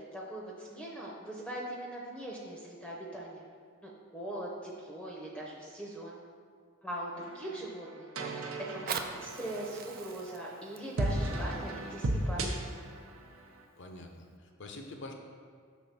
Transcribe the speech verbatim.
Такую вот смену вызывает именно внешняя среда обитания. Ну, холод, тепло или даже сезон. А у других животных это может быть стресс, угроза или даже желание быть где себе подальше. Понятно. Спасибо тебе большое.